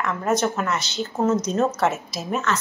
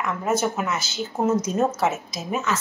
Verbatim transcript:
আমরা যখন আসি কোনো দিনও কারেক্ট টাইমে